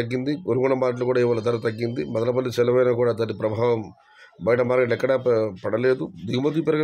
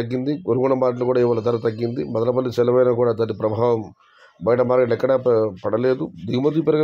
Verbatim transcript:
తగ్గింది. కొనుగోలు మార్కెట్లు కూడా ఇవాళ ధర తగ్గింది. మదనపల్లి సెలవైన కూడా దాని ప్రభావం బయట మార్కెట్లు ఎక్కడా పడలేదు. దిగుమతి పెరిగిన